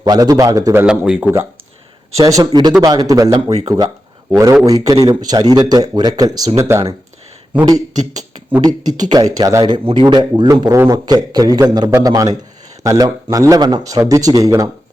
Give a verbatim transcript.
വലതുഭാഗത്ത് വെള്ളം ഒഴിക്കുക. ശേഷം ഇടതുഭാഗത്ത് വെള്ളം ഒഴിക്കുക. ഓരോ ഒഴിക്കലിലും ശരീരത്തെ ഉരക്കൽ സുന്നത്താണ്. മുടി തിക്കി മുടി തിക്കിക്കയറ്റി, അതായത് മുടിയുടെ ഉള്ളും പുറവുമൊക്കെ കഴുകൽ നിർബന്ധമാണ്. നല്ല നല്ലവണ്ണം ശ്രദ്ധിച്ച് കഴുകണം.